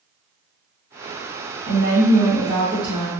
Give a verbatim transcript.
And then he went without the time.